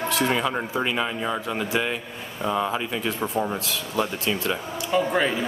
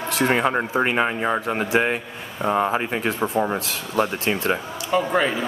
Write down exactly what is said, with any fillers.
excuse me, one hundred thirty-nine yards on the day. Uh, how do you think his performance led the team today? Oh, great. You know,